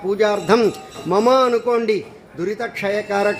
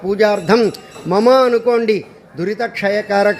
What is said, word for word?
పూజార్థం మమ అనుకోండి దురిత క్షయకారక